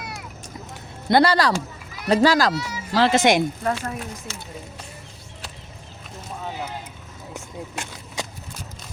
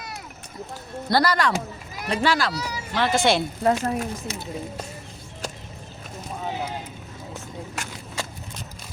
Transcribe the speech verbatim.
Nananam. Nagnanam. Mga kasen. Lasang yung sigre. Yung maalam. Aesthetic.